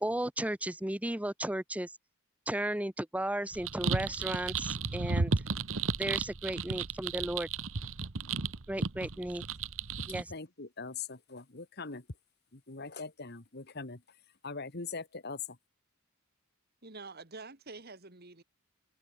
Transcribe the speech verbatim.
all churches, medieval churches, turn into bars, into restaurants, and there's a great need from the Lord. Great, great need. Yes. Thank you, Elsa. Well, we're coming. You can write that down. We're coming. All right. Who's after Elsa? You know, Adante has a meeting